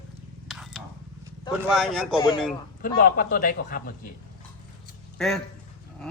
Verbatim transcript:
เพิ่นว่าหยังก่อเบอร์หนึ่งเพิ่นบอกว่าตัวใดก็ครับเมื่อกี้แต่